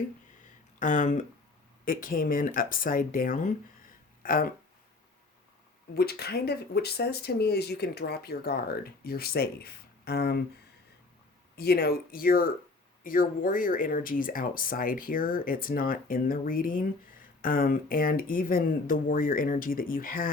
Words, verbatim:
um, it came in upside down, um, which kind of, which says to me is you can drop your guard, you're safe. Um, you know, your, your warrior energy's outside here. It's not in the reading. Um, and even the warrior energy that you have